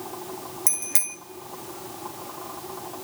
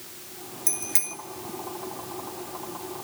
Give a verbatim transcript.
(no speech)